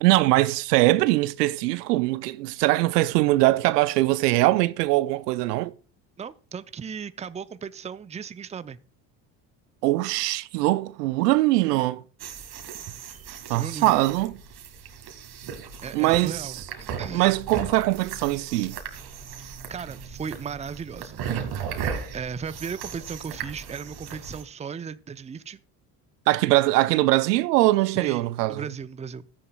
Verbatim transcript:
Não, mas febre em específico? No que- Será que não foi a sua imunidade que abaixou e você realmente pegou alguma coisa, não? Não, tanto que acabou a competição, dia seguinte tava bem. Oxi, que loucura, menino. Uhum. Passado. É, é surreal. Mas, mas como foi a competição em si? Cara, foi maravilhosa. É, foi a primeira competição que eu fiz. Era uma competição só de deadlift. Aqui, Brasi- aqui no Brasil ou no exterior, Sim, no no caso? Brasil, no Brasil.